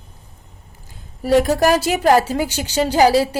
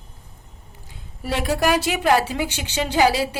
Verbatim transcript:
लेखकांचे प्राथमिक शिक्षण झाले ते